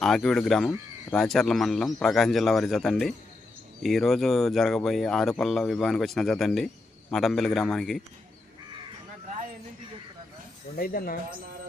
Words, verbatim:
ఆకివీడు గ్రామం రాచర్ల మండలం ప్రకాశం జిల్లా వారి జత అండి. ఈరోజు జరగబోయే ఆరు పళ్ళ విభాగానికి వచ్చిన జత అండి మఠంపల్లి గ్రామానికి.